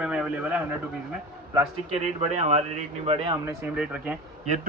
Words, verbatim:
में अवेलेबल है hundred rupees में। प्लास्टिक के रेट बढ़े, हमारे रेट नहीं बढ़े, हमने सेम रेट रखे हैं। ये